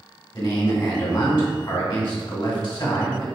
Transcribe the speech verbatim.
The name and amount are against the left side.